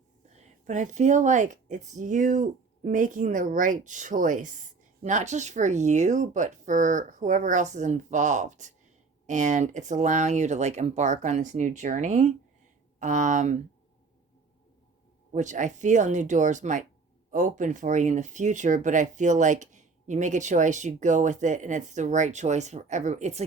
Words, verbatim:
But I feel like it's you making the right choice, not just for you, but for whoever else is involved. And it's allowing you to like embark on this new journey, um, which I feel new doors might open for you in the future. But I feel like you make a choice, you go with it, and it's the right choice for everyone. It's like